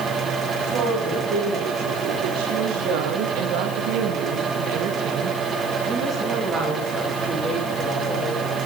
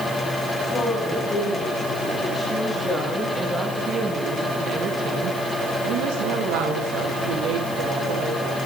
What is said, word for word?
So she was young and not being entertained. You must not allow yourself to wait for that.